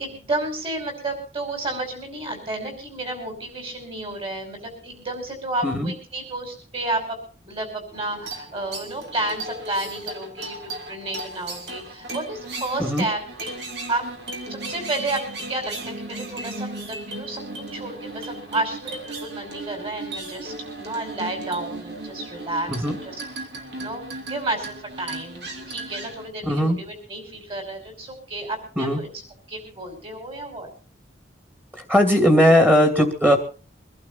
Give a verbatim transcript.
एकदम से मतलब तो वो समझ में नहीं आता है ना कि मेरा मोटिवेशन नहीं हो रहा है, मतलब एकदम से तो आप हुँ, हुँ। क्विकली पोस्ट पे आप अप, मतलब अपना यू नो प्लान अप्लाई नहीं करोगे, यूट्यूब नहीं बनाओगे। What is hmm, first hmm. Step like? आप सबसे पहले आपको क्या लगता है कि पहले थोड़ा सा मतलब यू नो सब कुछ छोड़ के बस अब आज तो मेरा बिल्कुल मन नहीं कर रहा है एंड मैं just no I lie down, just hmm, relax and hmm. Just you know give my self a time कि ठीक है ना, थोड़ी देर हुँ, के लिए हुँ। मोटिवेट नहीं फील कर रहा है, इट्स ओके। आप हुँ, अपने आप को हुँ। इट्स ओके भी बोलते हो या व्हाट? हाँ जी, मैं अ, जब अ